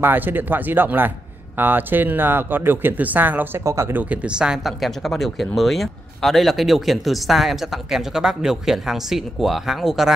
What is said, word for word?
bài trên điện thoại di động này, à, trên à, có điều khiển từ xa, nó sẽ có cả cái điều khiển từ xa em tặng kèm cho các bác điều khiển mới nhé. À, đây là cái điều khiển từ xa em sẽ tặng kèm cho các bác điều khiển hàng xịn của hãng Okara.